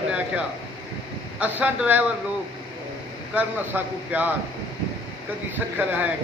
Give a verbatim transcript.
मैं आख्या असा ड्राइवर लोग करन साकू प्यार कदी सखर है